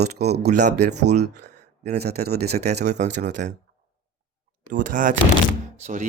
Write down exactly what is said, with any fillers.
उसको गुलाब दे फूल देना चाहता है तो वो दे सकता है, ऐसा कोई फंक्शन होता है। तो वो था आज, सॉरी